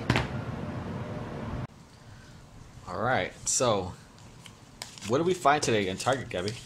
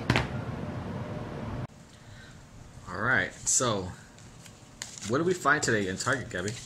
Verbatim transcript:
Alright, so what do we find today in Target, Gabby?